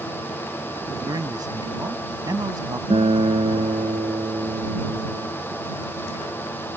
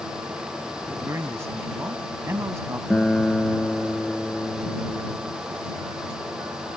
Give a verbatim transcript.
During this interval, Emma was helping